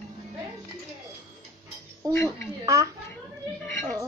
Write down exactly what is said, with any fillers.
Um A.